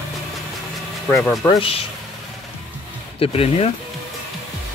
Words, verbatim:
Grab our brush, dip it in here,